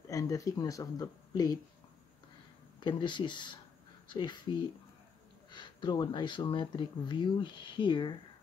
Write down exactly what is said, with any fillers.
and the thickness of the plate can resist. So if we draw an isometric view here,